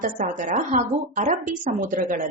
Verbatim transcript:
ಸಾಗರ ಹಾಗೂ ಅರಬ್ಬಿ ಸಮುದ್ರಗಳಲ್ಲಿ